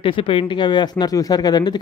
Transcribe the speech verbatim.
వచ్చేసి పెయింటింగ్ అవి వేస్తున్నారు చూసారు కదండి.